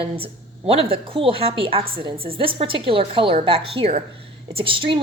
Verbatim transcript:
And one of the cool happy accidents is this particular color back here. It's extremely